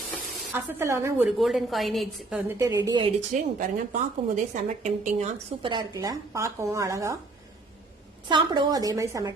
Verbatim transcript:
அசத்தலான ஒரு golden coin X இப்ப வந்துட்டு ரெடி ஆயிடுச்சு. பாருங்க, பார்க்கும் போதே செம டெம்டிங்கா சூப்பரா இருக்குல்ல, பார்க்கவும் அழகா, சாப்பிடவும் அதே மாதிரி செம